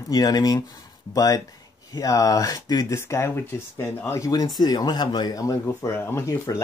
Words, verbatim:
You know what I mean? But uh, dude, this guy would just spend. Uh, he wouldn't sit. I'm gonna have my. I'm gonna go for. A, I'm gonna hear for.